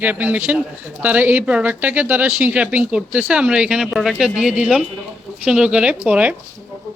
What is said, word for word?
Wrapping machine, তারা এই প্রোডাক্টটাকে তারা সিঙ্ক র্যাপিং করতেছে। আমরা এখানে প্রোডাক্টটা দিয়ে দিলাম সুন্দর করে পরায়।